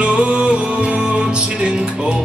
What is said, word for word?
chilling cold.